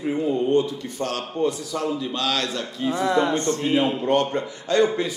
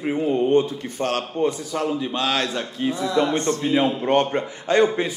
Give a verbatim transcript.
um ou outro que fala, pô, vocês falam demais aqui, ah, vocês dão muita sim. opinião própria. Aí eu penso,